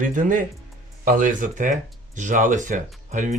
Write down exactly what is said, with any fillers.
рідини, але зате зжалися.